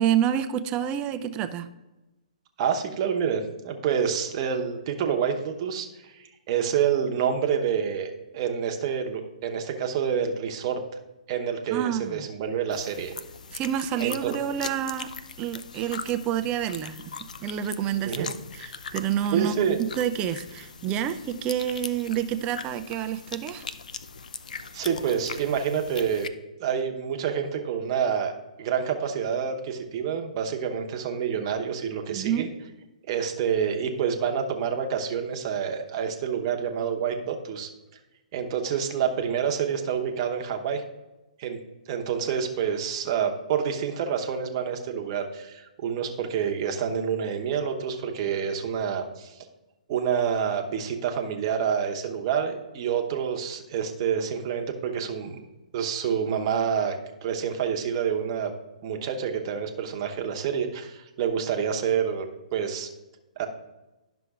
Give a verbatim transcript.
Eh, no había escuchado de ella, ¿de qué trata? Ah, sí, claro, mire, pues el título White Lotus es el nombre de, en este, lu- en este caso, del resort en el que se Ah, desenvuelve la serie. sí me ha salido, Entonces, creo, la, el, el que podría verla en la recomendación, pero no, sí, no sí, sé de qué es. ¿Ya? ¿Y qué, de qué trata? ¿De qué va la historia? sí, pues imagínate, hay mucha gente con una gran capacidad adquisitiva, básicamente son millonarios y lo que Ujú. sigue, este, y pues van a tomar vacaciones a, a este lugar llamado White Lotus. Entonces, la primera serie está ubicada en Hawái. En- entonces, pues, ah, por distintas razones van a este lugar. Unos porque están en luna de miel, otros porque es una, una visita familiar a ese lugar y otros este, simplemente porque su, su mamá recién fallecida de una muchacha que también es personaje de la serie, le gustaría hacer, pues,